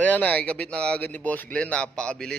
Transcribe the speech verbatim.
Ayan na, ikabit na agad ni Boss Glenn, napakabilis.